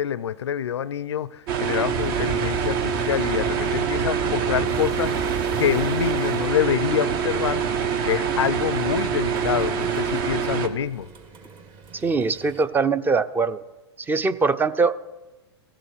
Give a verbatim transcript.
le muestra video a niños generados por inteligencia artificial y de repente empieza a mostrar cosas que un niño no debería observar, es algo muy delicado. No sé si piensas lo mismo. Sí, estoy totalmente de acuerdo. Sí es importante